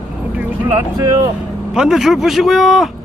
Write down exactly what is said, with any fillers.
줄 놔주세요. 반대 줄 푸시고요.